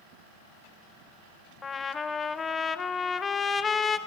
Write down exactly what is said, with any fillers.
(no speech)